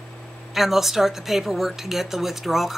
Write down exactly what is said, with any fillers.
and they'll start the paperwork to get the withdrawal